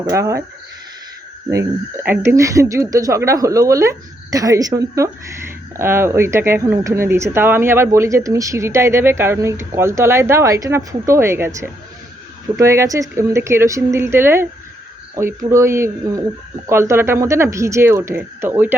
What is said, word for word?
ঝগড়া হয়। একদিন যুদ্ধ ঝগড়া হলো বলে তাই জন্য ওইটাকে এখন উঠোনে দিয়েছে। তাও আমি আবার বলি যে তুমি সিঁড়িটাই দেবে, কারণ একটু কলতলায় দাও, আর এটা না ফুটো হয়ে গেছে ফুটো হয়ে গেছে মধ্যে কেরোসিন দিল তেলে ওই পুরো ওই কলতলাটার মধ্যে না ভিজে ওঠে, তো ওইটা